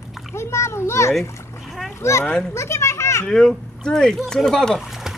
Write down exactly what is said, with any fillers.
Hey, Mama, look. Ready? Look, One, look at my hat. Two, three. Spin the papa.